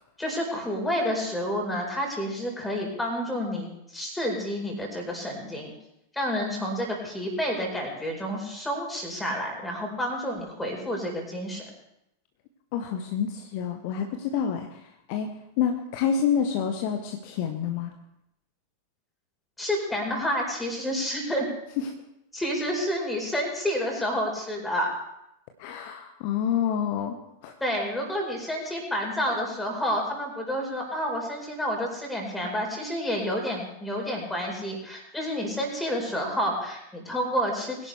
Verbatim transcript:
就是苦味的食物呢，它其实是可以帮助你刺激你的这个神经，让人从这个疲惫的感觉中松弛下来，然后帮助你恢复这个精神。哦，好神奇哦，我还不知道哎。哎，那开心的时候是要吃甜的吗？吃甜的话，其实是其实是你生气的时候吃的。哦，对，如果你生气烦躁的时候，他们不都说啊，我生气，那我就吃点甜吧。其实也有点有点关系，就是你生气的时候，你通过吃甜。